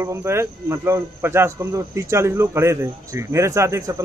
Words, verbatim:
pump पे मतलब पचास कम तो तीस चालीस लोग खड़े थे, मेरे साथ एक